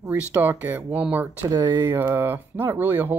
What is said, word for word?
Restock at Walmart today. Uh, not really a whole